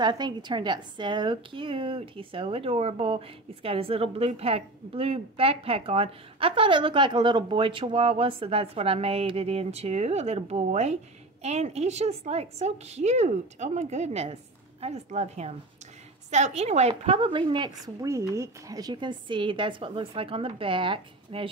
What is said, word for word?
I think he turned out so cute. He's so adorable. He's got his little blue pack, blue backpack on. I thought it looked like a little boy chihuahua, so that's what I made it into, a little boy. And he's just like so cute. Oh my goodness. I just love him. So anyway, probably next week, as you can see, that's what it looks like on the back. And as